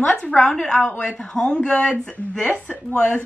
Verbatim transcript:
Let's round it out with Home Goods. This was